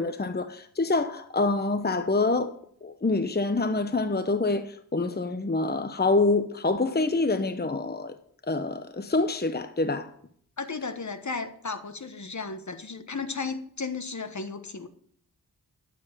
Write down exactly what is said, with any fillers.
的穿着。就像，呃，法国女生她们穿着都会我们说什么毫无毫不费力的那种，呃，松弛感，对吧？啊，对的对的，在法国确实是这样子的，就是他们穿衣真的是很有品味。